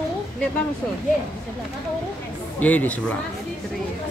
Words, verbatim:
Lihat langsung. Y di sebelah.